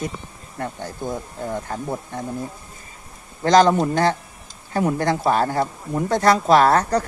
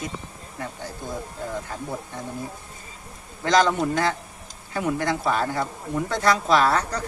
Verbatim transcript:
นะใส่ตัวฐานบดนะตรงนี้เวลาเราหมุนนะฮะให้หมุนไปทางขวานะครับหมุนไปทางขวาก็